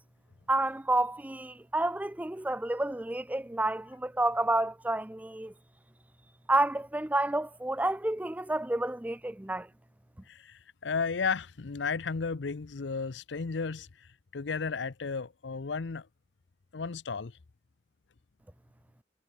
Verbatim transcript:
and coffee, everything is available late at night. You may talk about Chinese and different kind of food. Everything is available late at night. Uh, yeah, night hunger brings uh, strangers together at uh, uh, one one stall.